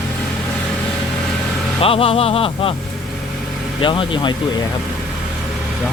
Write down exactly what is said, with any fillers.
พอพอพอพอพอเดี๋ยวเขาจะหอยตู้แอร์ครับ